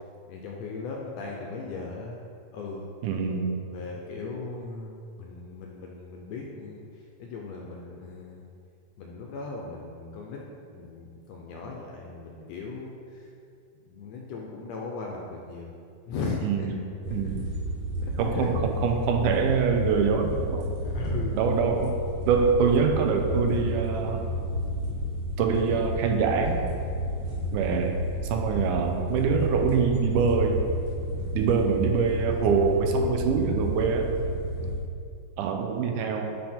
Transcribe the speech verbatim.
Thì trong khi lớp tan từ mấy giờ á, ừ, Ừm. và, kiểu, mình mình mình mình biết, nói chung là mình, mình lúc đó mình con nít, mình còn nhỏ dại, mình, kiểu, nói chung cũng đâu có qua mặt được nhiều. Ừm, ừm. Không không không không không thể, ơ, lừa dối được, đúng hông? Ừ. Đâu đâu tôi tôi nhớ có đợt tôi đi, ơ tôi đi, ơ, khai giảng về, xong rồi, ờ, mấy đứa nó rủ đi đi bơi, đi bơi mà đi bơi, ơ, hồ, bơi sông, bơi suối ở gần quê á. Ờ, cũng đi theo.